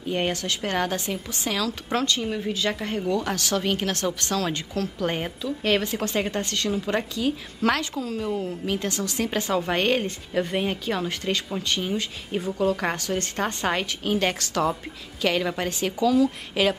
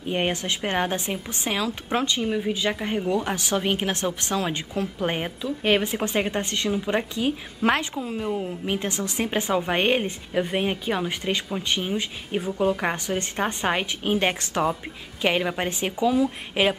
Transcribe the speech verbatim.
E aí é só esperar dar cem por cento. Prontinho, meu vídeo já carregou. É só vir aqui nessa opção, ó, de completo. E aí você consegue estar assistindo por aqui. Mas como meu, minha intenção sempre é salvar eles, eu venho aqui, ó, nos três pontinhos e vou colocar solicitar site em desktop, que aí ele vai aparecer como ele